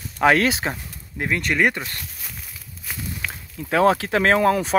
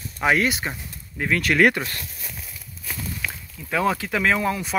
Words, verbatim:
a isca de vinte litros. Então aqui também é um, um